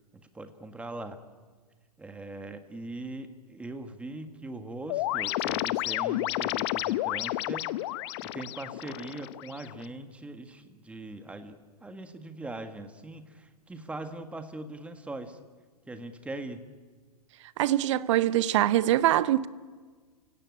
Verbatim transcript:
A gente pode comprar lá. É, e eu vi que o Hostel tem um serviço de transfer e tem parceria com agentes de ag, agência de viagem, assim, que fazem o passeio dos Lençóis, que a gente quer ir. A gente já pode deixar reservado, então.